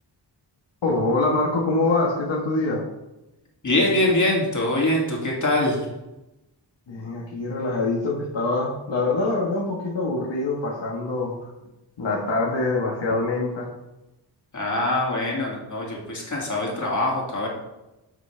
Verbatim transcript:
Hola Marco, ¿cómo vas? ¿Qué tal tu día? Bien, bien, bien, todo bien, ¿tú qué tal? Bien, aquí relajadito que estaba, la verdad, la verdad, un poquito aburrido, pasando la tarde demasiado lenta. Ah, bueno, no, no, yo pues cansado del trabajo, acabo.